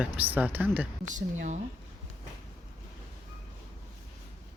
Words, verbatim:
Yapmış zaten de. Ya.